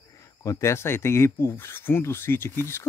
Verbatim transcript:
Acontece aí, tem que ir pro fundo do sítio aqui e descansar.